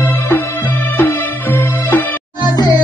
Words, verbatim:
(no speech)